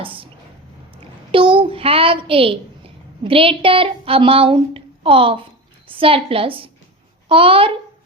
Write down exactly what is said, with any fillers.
to have a greater amount of surplus or